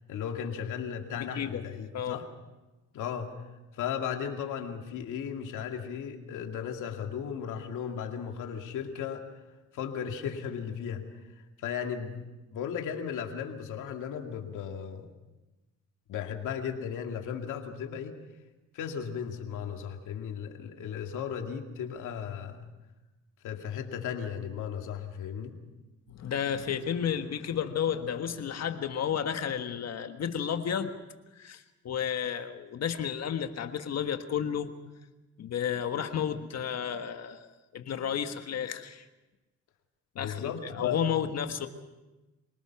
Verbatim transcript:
اللي هو كان شغال بتاع لحم بكيبة، تقريبا، اه. صح؟ اه. فبعدين طبعا في ايه مش عارف ايه، ده ناس اخدوهم راح لهم بعدين مقر الشركة، فجر الشركة باللي فيها. فيعني بقول لك يعني من الافلام بصراحة اللي انا ب... ب... بحبها جدا، يعني الافلام بتاعته بتبقى ايه، فيها سسبنس بمعنى صح، فاهمني؟ ال- ال- الاثارة دي بتبقى في في حتة تانية يعني بمعنى صح، فاهمني؟ ده في فيلم البي كيبر دوت، ده وصل لحد ما هو دخل ال- البيت الابيض و- وداش من الامن بتاع البيت الابيض كله، ب- وراح موت آه، ابن الرئيسة في الاخر، في اخر بالظبط. ال- او هو موت نفسه.